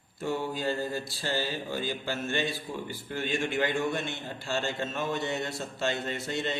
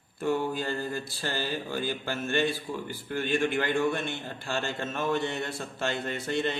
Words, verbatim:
तो ये आ जाएगा छः और ये पंद्रह, इसको इस पर ये तो डिवाइड होगा नहीं, अट्ठारह का नौ हो जाएगा, सत्ताईस ऐसा ही रहेगा।